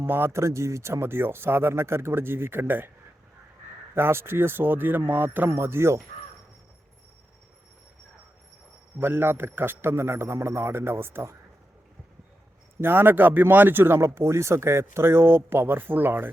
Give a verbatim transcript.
മാത്രം ജീവിച്ചാൽ മതിയോ? സാധാരണക്കാർക്ക് ഇവിടെ ജീവിക്കണ്ടേ? രാഷ്ട്രീയ സ്വാധീനം മാത്രം മതിയോ? വല്ലാത്ത കഷ്ടം തന്നെയുണ്ട് നമ്മുടെ നാടിൻ്റെ അവസ്ഥ. ഞാനൊക്കെ അഭിമാനിച്ചു, നമ്മളെ പോലീസൊക്കെ എത്രയോ പവർഫുള്ളാണ്.